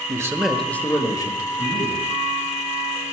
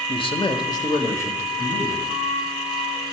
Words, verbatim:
You cement is the relation to me.